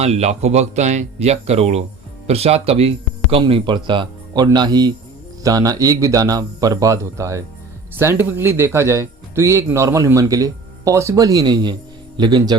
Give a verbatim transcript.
लाखों भक्त आए या करोड़ों, प्रसाद कभी कम नहीं पड़ता और ना ही दाना एक भी दाना बर्बाद होता है। साइंटिफिकली देखा जाए तो ये एक नॉर्मल ह्यूमन के लिए पॉसिबल ही नहीं है, लेकिन